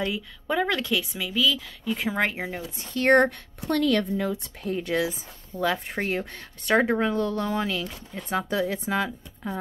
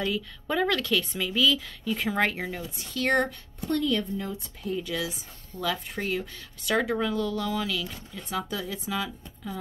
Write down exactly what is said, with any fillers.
Whatever the case may be, you can write your notes here. Plenty of notes pages left for you. I started to run a little low on ink. It's not the, it's not, uh,